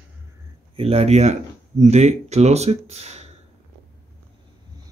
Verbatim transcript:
el área de closet.